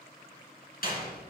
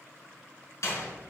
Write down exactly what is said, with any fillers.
(no speech)